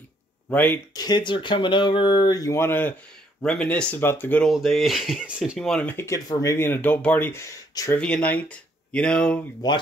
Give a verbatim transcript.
right? Kids are coming over. You want to reminisce about the good old days and you want to make it for maybe an adult party, trivia night, you know, watch